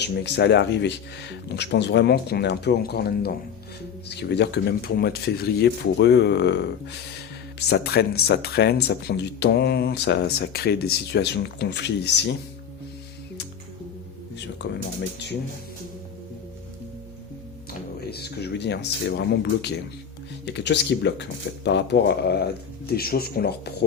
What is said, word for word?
Mais que ça allait arriver. Donc je pense vraiment qu'on est un peu encore là-dedans. Ce qui veut dire que même pour le mois de février, pour eux, euh, ça traîne, ça traîne, ça prend du temps, ça, ça crée des situations de conflit ici. Je vais quand même en remettre une. Alors, oui, c'est ce que je vous dis, hein, c'est vraiment bloqué. Il y a quelque chose qui bloque en fait par rapport à des choses qu'on leur propose.